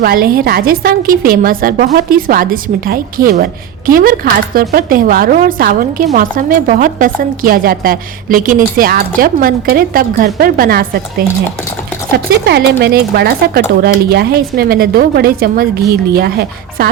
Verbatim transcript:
वाले हैं राजस्थान की फेमस और बहुत ही स्वादिष्ट मिठाई घेवर। घेवर खास तौर पर त्योहारों और सावन के मौसम में बहुत पसंद किया जाता है, लेकिन इसे आप जब मन करे तब घर पर बना सकते हैं। सबसे पहले मैंने एक बड़ा सा कटोरा लिया है, इसमें मैंने दो बड़े चम्मच घी लिया है। साथ